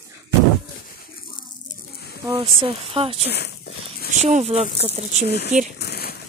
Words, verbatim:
O să facem și un vlog către cimitir.